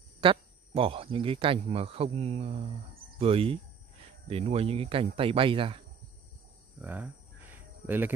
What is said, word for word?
cắt bỏ những cái cành mà không vừa ý để nuôi những cái cành tay bay ra. Đó. Đây là cái